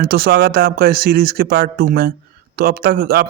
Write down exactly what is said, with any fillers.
तो स्वागत है आपका इस सीरीज़ के पार्ट टू में। तो अब तक आप